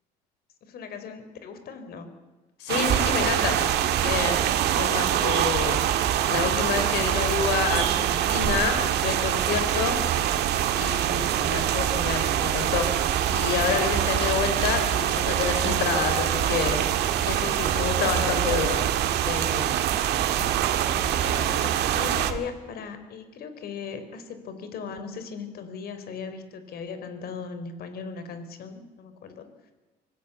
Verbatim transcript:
¿Es una canción, te gusta? No. Sí, sí, sí, me encanta. Eh, la última vez que yo iba a Argentina, fue en concierto y me acuerdo, me encantó. Y ahora que este año de vuelta, no tenés entradas, así que me gusta bastante. Para, eh, creo que hace poquito, ah, no sé si en estos días había visto que había cantado en español una canción, no me acuerdo.